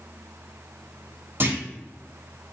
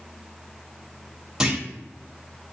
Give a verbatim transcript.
(no speech)